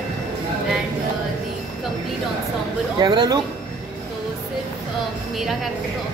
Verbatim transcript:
And the complete ensemble. Camera look. तो सिर्फ uh, मेरा कैरेक्टर